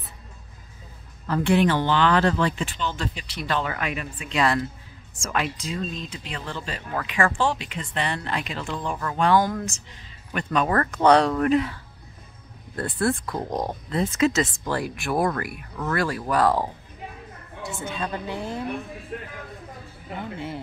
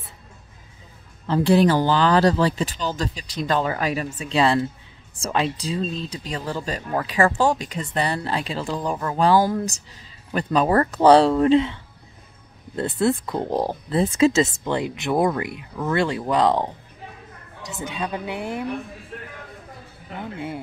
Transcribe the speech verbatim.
I'm getting a lot of like the twelve to fifteen dollar items again. So I do need to be a little bit more careful because then I get a little overwhelmed with my workload. This is cool. This could display jewelry really well. Does it have a name? No name.